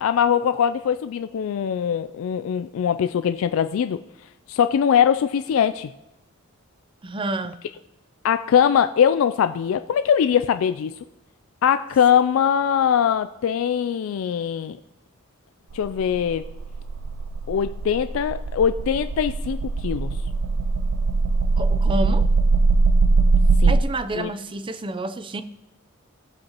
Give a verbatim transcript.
Amarrou com a corda e foi subindo com um- um- uma pessoa que ele tinha trazido. Só que não era o suficiente. Hã. A cama, eu não sabia. Como é que eu iria saber disso? A cama tem. Deixa eu ver. oitenta, oitenta e cinco quilos. Co- Como? É Sim. de madeira maciça esse negócio, gente?